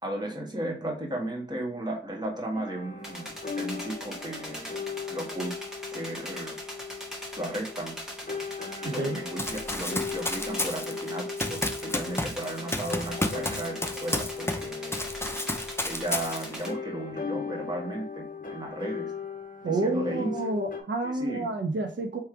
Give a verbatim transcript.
Adolescencia es prácticamente un la, es la trama de un, de un chico que lo, que lo arrestan y lo, lo, lo obligan por asesinato, especialmente por haber matado a una compañera de la escuela, porque ella, digamos que lo humilló verbalmente en las redes, diciéndole incel. Oh, ah, sí, sí. Ya sé cómo.